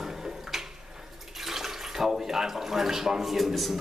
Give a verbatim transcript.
tauche ich einfach meinen Schwamm hier ein bisschen